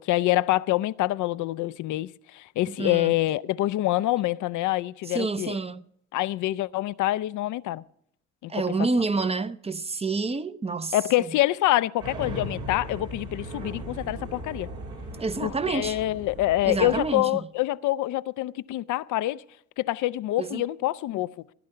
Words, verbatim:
Que aí era pra ter aumentado o valor do aluguel esse mês. Esse, Hum. é, depois de um ano aumenta, né? Aí tiveram Sim, que. sim. Aí, em vez de aumentar, eles não aumentaram. Em É o compensação. mínimo, né? Porque se. É porque Nossa. se eles falarem qualquer coisa de aumentar, eu vou pedir pra eles subirem e consertarem essa porcaria. Porque Exatamente. é, é, eu já tô, Exatamente. eu já tô, já tô tendo que pintar a parede, porque tá cheia de mofo e eu não posso mofo.